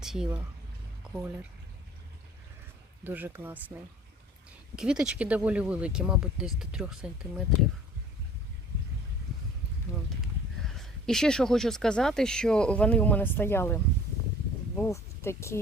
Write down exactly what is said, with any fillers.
тіла, колір. Дуже класний. Квіточки доволі великі, мабуть, десь до трьох сантиметрів. От. І ще що хочу сказати, що вони у мене стояли. Був такий